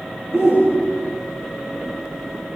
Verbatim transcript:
Woo!